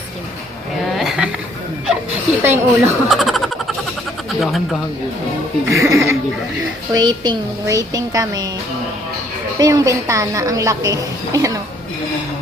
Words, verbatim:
Ayan. Kita yung ulo. Dahan-dahan dito. Waiting. Waiting kami. Ito yung bintana. Ang laki. Ayan o.